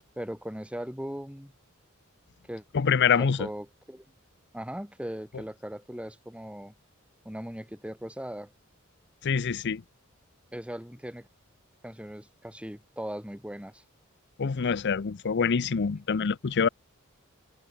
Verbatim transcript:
pero con ese álbum que Tu primera musa. sacó, que, ajá, que, que la carátula es como una muñequita rosada. Sí, sí, sí. Ese álbum tiene canciones casi todas muy buenas. Uf, no, ese álbum fue buenísimo. También lo escuché.